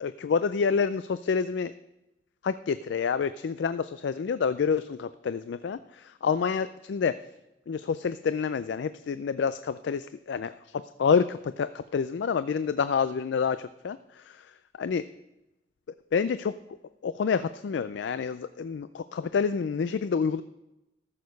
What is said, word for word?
E, Küba'da diğerlerinin sosyalizmi hak getire ya. Böyle Çin falan da sosyalizm diyor da görüyorsun kapitalizmi falan. Almanya için de önce sosyalist denilemez yani. Hepsinde biraz kapitalist, yani ağır kapitalizm var ama birinde daha az, birinde daha çok falan. Hani bence çok o konuya katılmıyorum ya. Yani kapitalizmin ne şekilde uygul